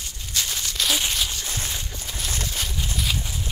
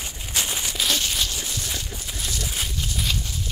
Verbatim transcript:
(no speech)